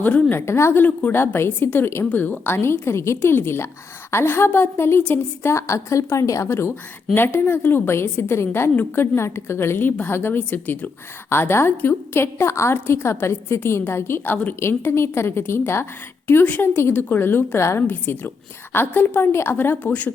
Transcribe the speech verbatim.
ಅವರು ನಟನಾಗಲು ಕೂಡ ಬಯಸಿದ್ದರು ಎಂಬುದು ಅನೇಕರಿಗೆ ತಿಳಿದಿಲ್ಲ. ಅಲಹಾಬಾದ್ನಲ್ಲಿ ಜನಿಸಿದ ಅಖಲ್ ಪಾಂಡೆ ಅವರು ನಟನಾಗಲು ಬಯಸಿದ್ದರಿಂದ ನುಕ್ಕಡ್ ನಾಟಕಗಳಲ್ಲಿ ಭಾಗವಹಿಸುತ್ತಿದ್ದರು. ಆದಾಗ್ಯೂ ಕೆಟ್ಟ ಆರ್ಥಿಕ ಪರಿಸ್ಥಿತಿಯಿಂದಾಗಿ ಅವರು ಎಂಟನೇ ತರಗತಿಯಿಂದ ಟ್ಯೂಷನ್ ತೆಗೆದುಕೊಳ್ಳಲು ಪ್ರಾರಂಭಿಸಿದರು. ಅಖಲ್ ಪಾಂಡೆ ಅವರ ಪೋಷಕ